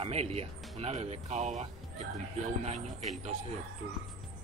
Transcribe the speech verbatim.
Amelia, una bebé caoba que cumplió un año el doce de octubre.